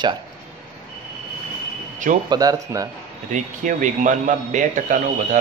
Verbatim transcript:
ચાર. જો પદાર્થના રેખીય વેગમાનમાં બે ટકાનો વધારો